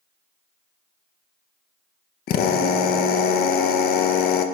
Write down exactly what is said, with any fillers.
(no speech)